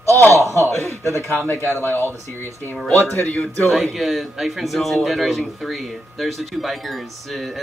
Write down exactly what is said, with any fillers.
Oh! They're the comic out of like all the serious game or whatever. What are you doing? Like, uh, like for instance, no, in Dead Rising three, there's the two bikers. Uh,